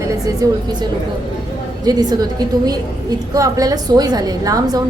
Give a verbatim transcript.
जे जे ओळखीचे लोक जे दिसत होते की तुम्ही इतकं आपल्याला सोय झाली लांब जाऊन